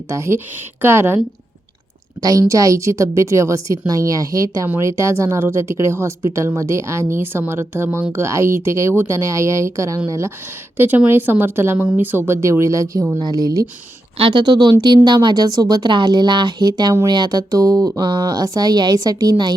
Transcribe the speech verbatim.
येत आहे, कारण ताईंच्या आईची तब्येत व्यवस्थित नाही आहे, त्यामुळे त्या जाणार होत्या तिकडे हॉस्पिटलमध्ये आणि समर्थ मग आई इथे काही होत्या नाही, आई आहे करांगण्याला, त्याच्यामुळे समर्थला मग मी सोबत देवळीला घेऊन आलेली. आता तो दोन तीनदा माझ्यासोबत राहिलेला आहे, त्यामुळे आता तो असा यायसाठी नाही